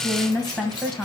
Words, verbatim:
doing this bench for Tom.